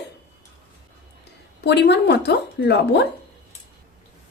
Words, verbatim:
পরিমাণ মতো লবণ,